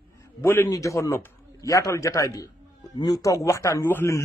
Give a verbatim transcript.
boo leen ñu joxoon nopp yaatal jataay bi ñu toog waxtaan ñu wax leen